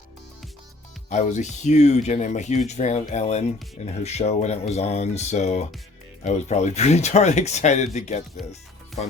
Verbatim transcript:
I was a huge, and I'm a huge fan of Ellen and her show when it was on, so I was probably pretty darn excited to get this. Fun